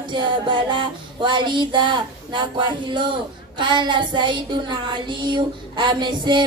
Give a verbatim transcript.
Bala walidha, na kwa hilo Qala Saiduna Aliyu amesema